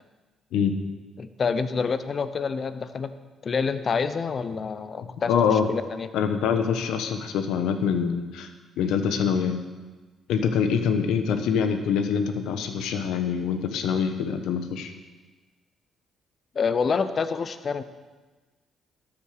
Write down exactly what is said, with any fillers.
امم. انت جبت درجات حلوة كده اللي هي تدخلك الكلية اللي انت عايزها، ولا كنت عايز اه تخش كلية اه تانية؟ انا كنت عايز اخش اصلا حسابات ومعلومات من من ثالثه ثانوي يعني. انت كان ايه كان ايه ترتيب يعني الكليات اللي انت كنت عايز تخشها يعني وانت في ثانويه كده قبل ما تخش؟ أه والله انا كنت عايز اخش فعلا